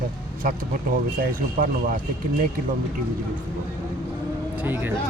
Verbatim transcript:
ਸੱਤ ਫੁੱਟ ਹੋਵੇ ਤਾਂ ਇਸ ਨੂੰ ਭਰਨ ਵਾਸਤੇ ਕਿੰਨੇ ਕਿਲੋਮੀਟਰ ਬਿਜਲੀ? ਠੀਕ ਹੈ।